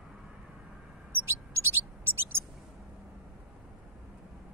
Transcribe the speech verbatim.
(no speech)